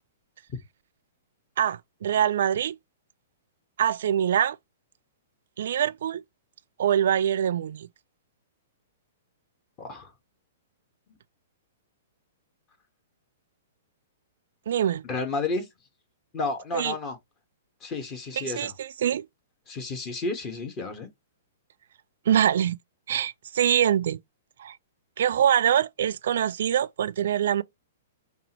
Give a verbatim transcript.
A. Real Madrid, A C Milán, Liverpool o el Bayern de Múnich. Buah. Dime. ¿Real Madrid? No, no, sí. no, no. Sí, sí, sí, sí. Sí, sí, sí, sí. Sí, sí, sí, sí, sí, sí, ya lo sé. Vale. Siguiente. ¿Qué jugador es conocido por tener la